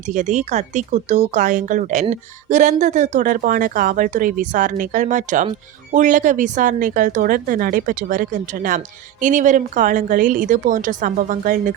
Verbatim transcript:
தேதி கத்தி குத்து காயங்களுடன் இறந்தது தொடர்பான காவல்துறை விசாரணைகள் மற்றும் உள்ளக விசாரணைகள் தொடர்ந்து நடைபெற்று வருகின்றன. இனிவரும் காலங்களில் இதுபோன்ற சம்பவங்கள்